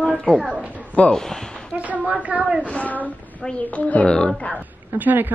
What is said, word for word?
More oh. colors. Whoa. There's some more colors, Mom, where you can get Hello. more colors. I'm trying to